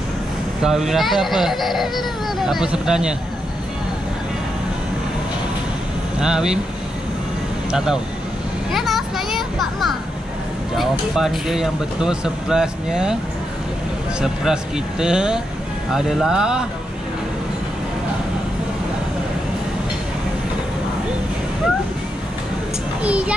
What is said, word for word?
Kau rasa apa? Apa sebenarnya? Ha, Wim? Tak tahu. Dia tahu sebenarnya Pak Ma. Jawapan dia yang betul, surprise-nya, surprise kita adalah